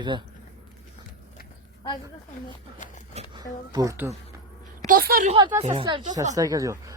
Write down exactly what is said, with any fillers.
Burada. Dostlar yukarıdan sesler. Sesler geliyor.